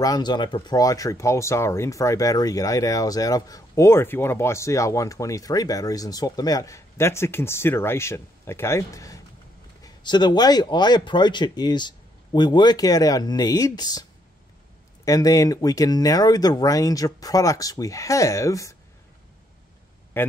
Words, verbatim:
runs on a proprietary Pulsar or Infrared battery, you get eight hours out of. Or if you want to buy C R one twenty-three batteries and swap them out, that's a consideration, okay? So the way I approach it is we work out our needs, and then we can narrow the range of products we have, and